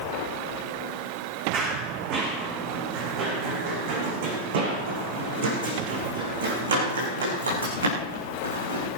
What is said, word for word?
(no speech)